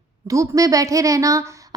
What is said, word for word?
धूप में बैठे रहना